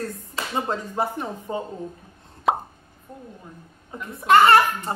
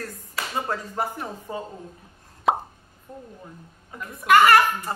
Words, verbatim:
Nobody's bathing on four oh. four one. Okay, so ah!